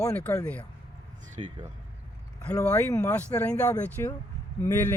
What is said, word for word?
ਉਹ ਨਿਕਲਦੇ ਆ। ਠੀਕ ਆ। ਹਲਵਾਈ ਮਸਤ ਰਹਿੰਦਾ ਵਿੱਚ ਮੇਲੇ